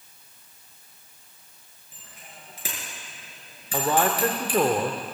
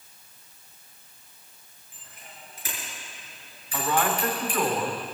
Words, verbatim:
Arrived at the door,